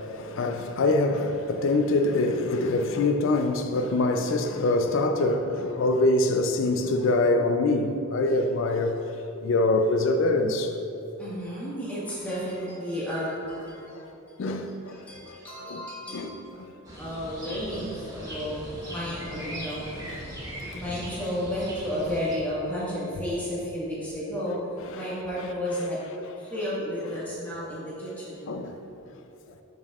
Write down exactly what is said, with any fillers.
I've, I have attempted it a few times, but my sister, uh, starter always uh, seems to die on me. I admire your perseverance. Mm-hmm. It's definitely a, a learning uh, mind. I mean, no, mine. So went through a very uh, pageant phase a few weeks ago. My partner was not thrilled with the smell in the kitchen.